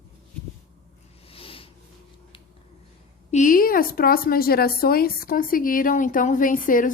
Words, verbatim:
E as próximas gerações conseguiram, então, vencer os